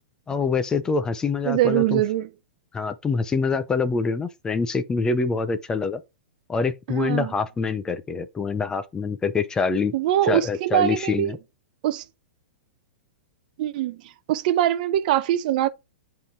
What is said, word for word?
और वैसे तो हंसी मजाक वाला जरूर तुम, जरूर। हाँ तुम हंसी मजाक वाला बोल रहे हो ना, फ्रेंड्स एक मुझे भी बहुत अच्छा लगा। और एक टू एंड हाँ, हाफ मैन करके है, टू एंड हाफ मैन करके, चार्ली, वो चा, उसके चार्ली बारे में भी, शीन है। उस हम्म, उसके बारे में भी काफी सुना